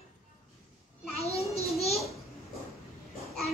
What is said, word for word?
Nine didi.